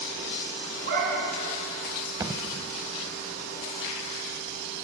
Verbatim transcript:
(no speech)